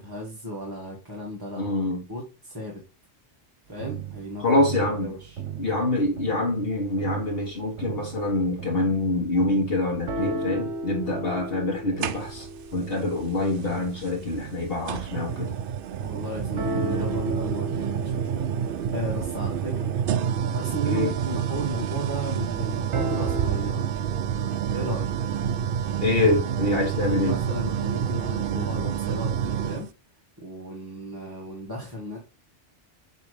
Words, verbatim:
هز ولا الكلام ده، لا هو امم بوت ثابت، فاهم، هينور خلاص يا وينور يا عم، وش. يا عم يا عم يا عم ماشي، ممكن مثلا كمان يومين كده ولا اتنين فاهم، نبدأ بقى فاهم رحلة البحث، ونتقابل اونلاين بقى نشارك اللي احنا يبقى عرفناه وكده. والله يا زميلي يلا بينا نروح، مفيش مشكلة. آه بس على فكرة، حاسس إن إحنا ايه ممكن نحول الموضوع ده لفترة صغيرة، إيه رأيك؟ ايه ايه عايز تعمل يعني ايه؟ مثلا إحنا ممكن نعمل جروب على الواتساب أو التليجرام، ون... وندخل